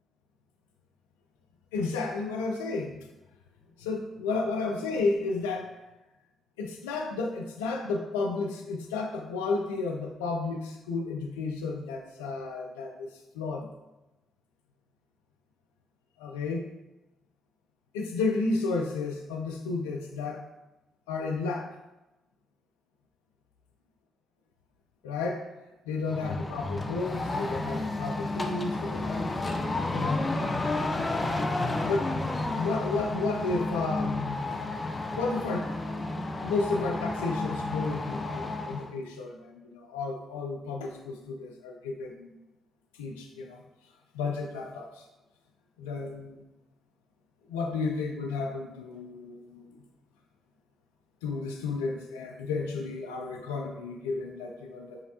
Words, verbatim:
Exactly what I'm saying. So what, what I'm saying is that it's not the it's not the public's it's not the quality of the public school education that's uh, that is flawed. Okay, it's the resources of the students that are in lack, right? They don't have the proper books, they don't have the proper tools, they don't have what what what if um, what if our, most of our taxations go into, into education, and you know all all the public school students are given each you know budget laptops, then what do you think would happen to to the students and eventually our economy, given that you know that